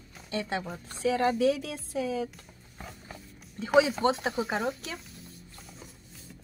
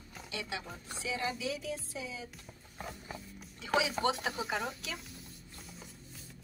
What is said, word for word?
Это вот Sera Baby Set. Приходит вот в такой коробке.